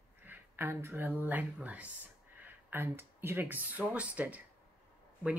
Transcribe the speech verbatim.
and relentless, and you're exhausted when